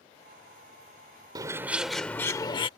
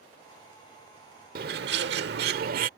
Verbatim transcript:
(no speech)